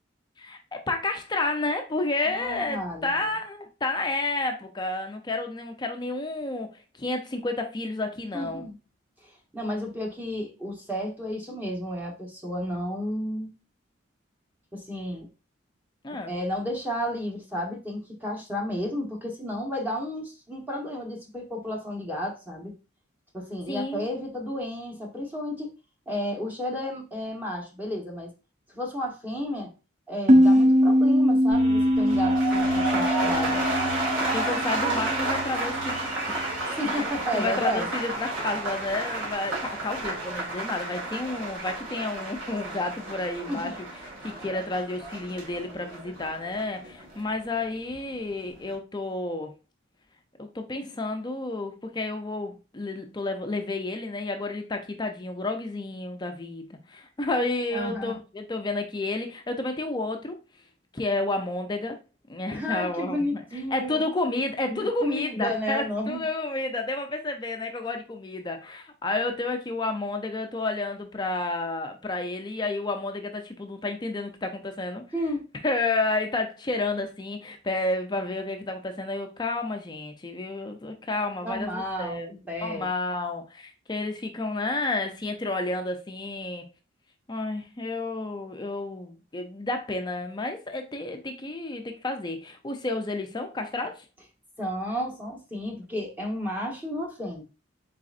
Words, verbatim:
É pra castrar, né? Porque Ah, tá, tá na época. Não quero, não quero nenhum quinhentos e cinquenta filhos aqui, não. não, mas o pior é que o certo é isso mesmo, é a pessoa não, tipo assim, Ah, é não deixar livre, sabe? Tem que castrar mesmo, porque senão vai dar um, um problema de superpopulação de gatos, sabe? Tipo assim, e até sim, evita doença, principalmente é, o cheddar é, é macho, beleza, mas se fosse uma fêmea, é, dá muito problema, sabe? Você tem um gato que não é castrado. quem não sabe o macho vai trazer esse, É vai trazer verdade. esse livro pra casa, né? Vai atacar o quê? Pô, não dizer nada. Vai ter um, vai que tenha um, um gato por aí, macho, que queira trazer os filhinhos dele pra visitar, né? Mas aí eu tô Eu tô pensando, porque eu vou, le- tô, levo- levei ele, né? E agora ele tá aqui, tadinho, grogzinho da vida. Aí eu tô, Aham. eu tô vendo aqui ele. Eu também tenho o outro, que é o Amôndega. Ai, que É bonitinho. tudo comida, é tudo comida, Comida, né? é O tudo nome. comida. Deu pra perceber, né? Que eu gosto de comida. Aí eu tenho aqui o Amôndega, eu tô olhando pra, pra ele, e aí o Amôndega tá tipo, não tá entendendo o que tá acontecendo. Hum. Aí tá cheirando assim, é, pra ver o que é que tá acontecendo. Aí eu, calma, gente, viu? Calma, vai dar tudo Normal, certo. é. Normal. Que aí eles ficam, né, assim, entreolhando assim. Ai, eu, eu, eu- dá pena, mas é, tem, tem que, tem que fazer. Os seus, eles são castrados? São, são sim, porque é um macho e uma fêmea.